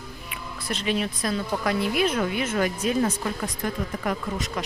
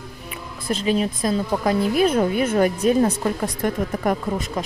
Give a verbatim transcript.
К сожалению, цену пока не вижу. Вижу отдельно, сколько стоит вот такая кружка.